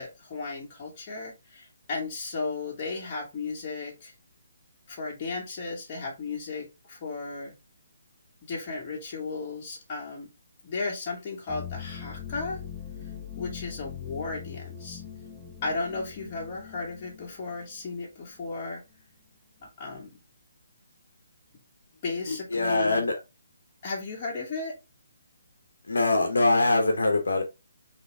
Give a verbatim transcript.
Hawaiian culture. And so they have music for dances, they have music for different rituals. Um, there's something called the haka, which is a war dance. I don't know if you've ever heard of it before, seen it before. Um, basically, yeah, have you heard of it? No, no, I haven't heard about it.